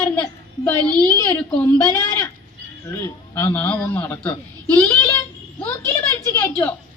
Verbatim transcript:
വലിയൊരു കൊമ്പനാന. ഇല്ലേല് മൂക്കില് വലിച്ചു കയറ്റോ?